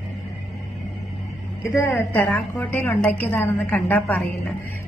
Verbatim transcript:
ഇത് ടെറാക്കോട്ടയിൽ ഉണ്ടാക്കിയതാണെന്ന് കണ്ടാ പറയില്ല.